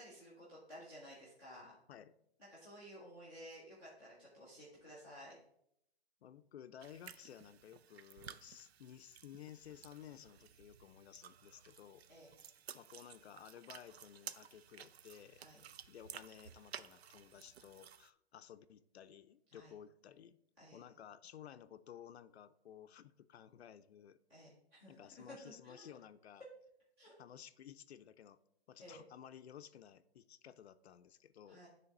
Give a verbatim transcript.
たりすることってあるじゃないですか。はい。なんかそういう思い出、よかったらちょっと教えてください。まあ、僕、大学生はなんかよく2、にねん生、さんねん生の時をよく思い出すんですけど、ええ、まあ、こうなんかアルバイトに明け暮れて、はい、で、お金たまったような友達と遊び行ったり、旅行行ったり、はい、こうなんか将来のことをなんかこう、深く考えず、ええ、なんかその日その日をなんか楽しく生きてるだけの、まあ、ちょっとあまりよろしくない生き方だったんですけど、はい、